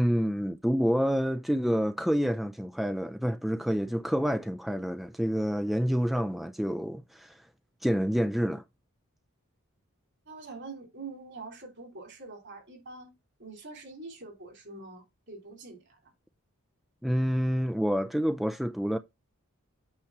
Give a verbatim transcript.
嗯，读博这个课业上挺快乐的，不是不是课业，就课外挺快乐的。这个研究上嘛，就见仁见智了。那我想问，嗯，你要是读博士的话，一般你算是医学博士吗？得读几年啊？嗯，我这个博士读了